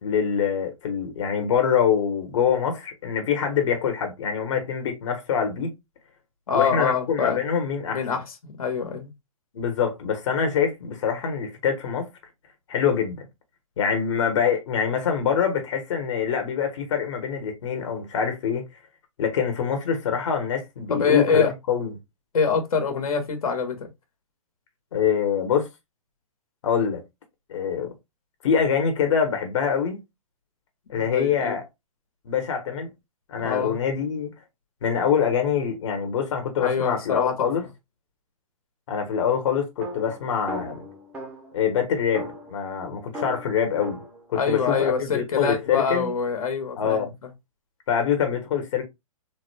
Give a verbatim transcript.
لل في ال... يعني بره وجوه مصر ان في حد بياكل حد، يعني هما الاتنين بيتنافسوا على البيت واحنا اه اه نحكم ما ف بينهم مين مين احسن. احسن، ايوه ايوه. بالظبط. بس انا شايف بصراحه ان الفتات في مصر حلوه جدا. يعني ما بقى يعني مثلا بره بتحس ان لا بيبقى في فرق ما بين الاتنين او مش عارف ايه، لكن في مصر الصراحه الناس طب ايه بيقولوا كلام ايه قوي. ايه اكتر اغنية فيه عجبتك؟ إيه بص اقول لك، إيه في اغاني كده بحبها قوي اللي زي ايه؟ هي باشا اعتمد. انا اه، الاغنيه دي من اول اغاني، يعني بص انا كنت ايوه بسمع في الصراحة الاول خالص، تحفة. انا في الاول خالص كنت بسمع إيه باتل راب، ما ما كنتش اعرف الراب قوي، كنت ايوه بشوف ايوه، ابيو بيدخل سيركلات بقى، السيركل. وايوه فاهم اه فاهم. فابيو كان بيدخل السيركل